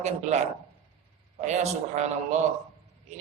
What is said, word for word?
gelar. Ya subhanallah,